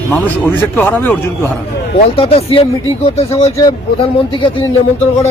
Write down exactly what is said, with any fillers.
মানুষ অভিষেককেও হারাবে, অর্জুনকেও হারাবে। কলকাতা সিএম মিটিং করতে এসে বলছে প্রধানমন্ত্রীকে তিনি নিমন্ত্রণ করে